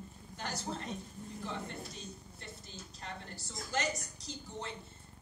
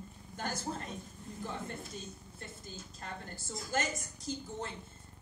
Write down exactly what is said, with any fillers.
That's why we've got a fifty fifty cabinet. So let's keep going.